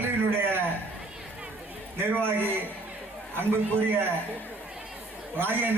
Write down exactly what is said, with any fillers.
நிர்வாகி அன்புக்குரிய ராஜேந்திர